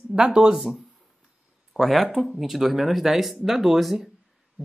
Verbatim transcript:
dá doze. Correto? vinte e dois menos dez dá doze.